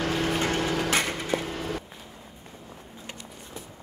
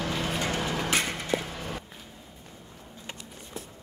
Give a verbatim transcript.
(no speech)